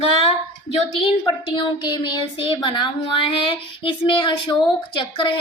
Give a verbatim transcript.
जो तीन पट्टियों के मेल से बना हुआ है। इसमें अशोक चक्र है।